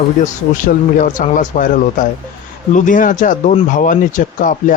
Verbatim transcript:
Video social मीडियावर चांगलाच viral होत आहे। लुधियानाच्या दोन भावांनी चक्क आपल्या